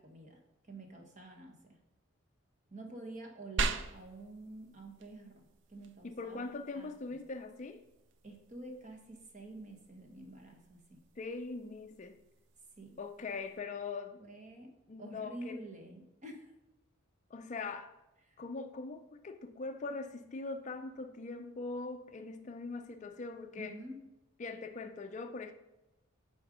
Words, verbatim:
comida que me causaba náusea. No podía oler a un, a un perro que me causaba. ¿Y por cuánto tiempo estuviste así? Estuve casi seis meses de mi embarazo así. Seis meses. Sí. Ok, pero fue horrible. No, que, o sea, ¿cómo, ¿cómo fue que tu cuerpo ha resistido tanto tiempo en esta misma situación? Porque, uh-huh. bien, te cuento, yo por ejemplo,